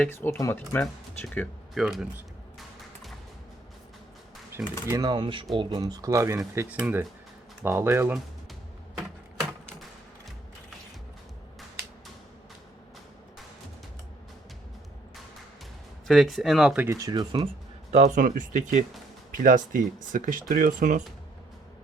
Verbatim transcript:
X otomatikmen çıkıyor. Gördüğünüz gibi. Şimdi yeni almış olduğumuz klavyenin flexini de bağlayalım. Flex'i en alta geçiriyorsunuz. Daha sonra üstteki plastiği sıkıştırıyorsunuz.